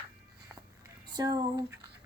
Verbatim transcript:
So,